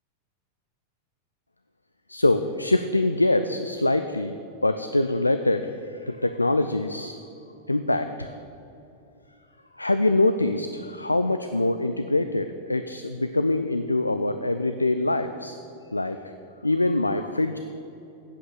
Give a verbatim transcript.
So, shifting gears slightly but still related to technology's impact, have you noticed how much more integrated it's becoming into our everyday lives? Like, even my fridge